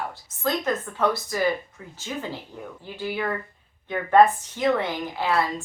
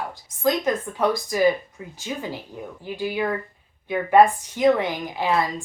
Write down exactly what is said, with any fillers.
out. Sleep is supposed to rejuvenate you. You do your your best healing and